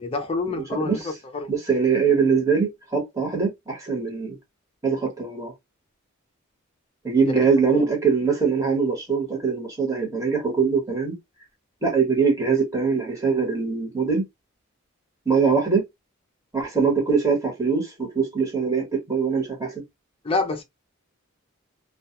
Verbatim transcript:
ده حلول من مش الحلول اللي تقدر بص تغيره. بص يعني هي بالنسبة لي خبطة واحدة أحسن من كذا خبطة ورا بعض. أجيب جهاز لو أنا متأكد إن مثلا إن أنا هعمل مشروع، متأكد إن المشروع ده هيبقى ناجح وكله تمام، لا يبقى أجيب الجهاز بتاعي اللي هيشغل الموديل مرة واحدة، أحسن ما أفضل كل شوية أدفع فلوس، وفلوس كل شوية ألاقيها بتكبر وأنا مش عارف أحسب. لا بس